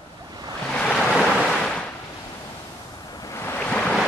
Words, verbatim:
(no speech)